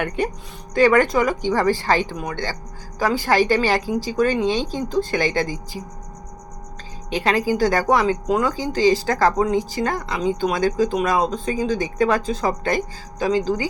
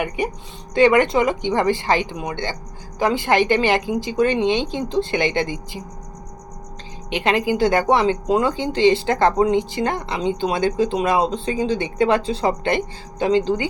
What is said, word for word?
আর কি। তো এবারে চলো কিভাবে সাইড মোড় দেখো। তো আমি সাইডে আমি এক ইঞ্চি করে নিয়েই কিন্তু সেলাইটা দিচ্ছি। এখানে কিন্তু দেখো আমি কোনো কিন্তু এক্সট্রা কাপড় নিচ্ছি না, আমি তোমাদেরকে তোমরা অবশ্যই কিন্তু দেখতে পাচ্ছ সবটাই। তো আমি দুদিক